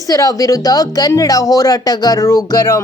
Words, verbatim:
ಪೊಲೀಸರ ವಿರುದ್ಧ ಕನ್ನಡ ಹೋರಾಟಗಾರರು ಗರಂ.